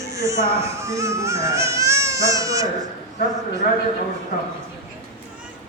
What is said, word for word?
के पास तीन गुण है, सत्य, सत्य, रज और तप।